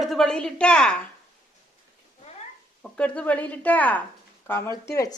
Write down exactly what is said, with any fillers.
എടുത്ത് വെളിയിലിട്ടാ ഒക്കെ എടുത്ത് വെളിയിലിട്ടാ കമഴ്ത്തി വെച്ച